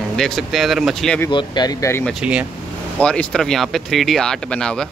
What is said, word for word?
देख सकते हैं इधर मछलियाँ भी बहुत प्यारी प्यारी मछलियाँ। और इस तरफ यहाँ पे थ्री डी आर्ट बना हुआ है,